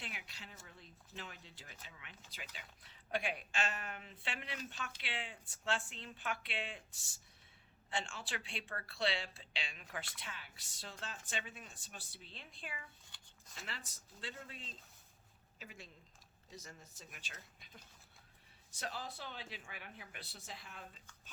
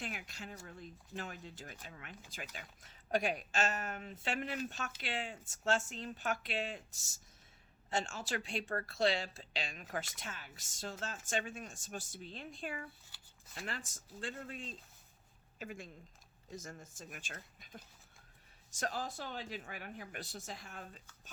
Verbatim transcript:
Dang, I kind of really... No, I did do it. Never mind. It's right there. Okay. Um, feminine pockets, glassine pockets, an altar paper clip, and, of course, tags. So that's everything that's supposed to be in here. And that's literally everything is in the signature. So also, I didn't write on here, but it's supposed to have